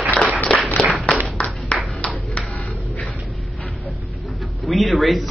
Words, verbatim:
We need to raise the